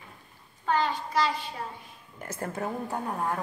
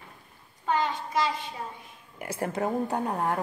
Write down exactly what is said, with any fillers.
Per les caixes. Estem preguntant a l'Aro.